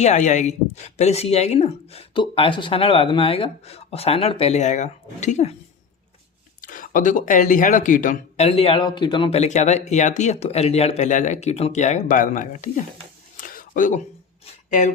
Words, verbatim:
ये आ जाएगी, पहले सी आएगी ना, तो आइसोसाइनाइड बाद में आएगा और साइनाइड पहले आएगा, ठीक है। और देखो एल्डिहाइड और कीटोन, एल्डिहाइड और कीटोन में पहले क्या आता है, ए आती है, तो एल्डिहाइड पहले आ जाएगा, कीटोन क्या आएगा बाद में आएगा, ठीक है। और देखो